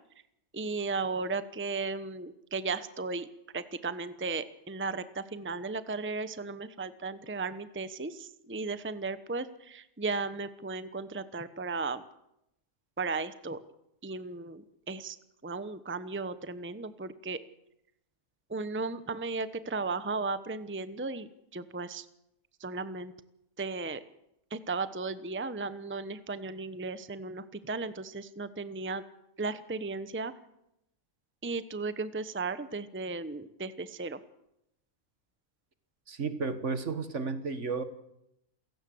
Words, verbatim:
Y ahora que, mm, que ya estoy prácticamente en la recta final de la carrera y solo me falta entregar mi tesis y defender, pues ya me pueden contratar para, para esto. Y mm, es, fue un cambio tremendo porque uno a medida que trabaja va aprendiendo y yo pues solamente estaba todo el día hablando en español e inglés en un hospital, entonces no tenía la experiencia y tuve que empezar desde, desde cero. Sí, pero por eso justamente yo